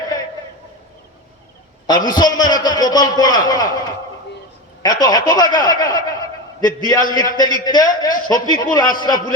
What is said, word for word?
আর মুসলমান এত কপাল পোড়া, এত হতভাগা যে দেয়াল লিখতে লিখতে শফিকুল আশরাফুল